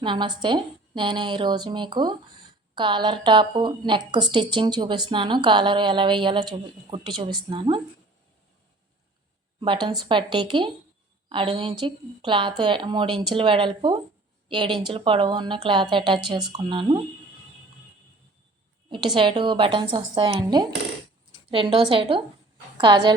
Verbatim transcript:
నమస్తే, నేను ఈరోజు మీకు కాలర్ టాపు నెక్ స్టిచ్చింగ్ చూపిస్తున్నాను. కాలర్ ఎలా వేయాలో చూపి కుట్టి చూపిస్తున్నాను. బటన్స్ పట్టీకి అడుగు నుంచి క్లాత్ మూడు ఇంచుల వెడల్పు ఏడు ఇంచుల పొడవు ఉన్న క్లాత్ అటాచ్ చేసుకున్నాను. ఇటు సైడు బటన్స్ వస్తాయండి. రెండో సైడు కాజల్